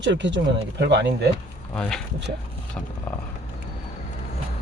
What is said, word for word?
이렇게 해주면 이게 별거 아닌데. 아, 예. 그렇죠? 감사합니다.